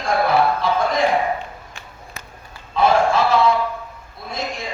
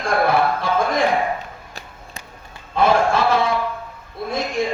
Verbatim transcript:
करवा अपने हैं और अब आप उन्हीं के